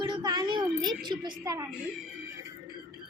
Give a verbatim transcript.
ఇప్పుడు కానీ ఉంది చూపిస్తానండి.